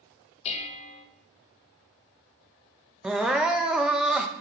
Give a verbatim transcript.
(no speech)